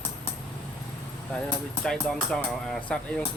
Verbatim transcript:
tại là chạy đòn cho ảo à, sắt ấy